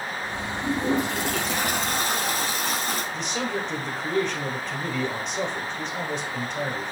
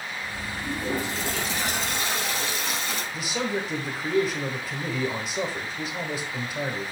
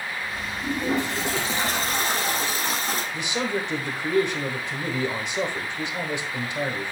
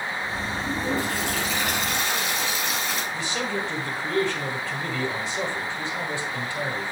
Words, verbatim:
The subject of the creation of a committee on suffrage was almost entirely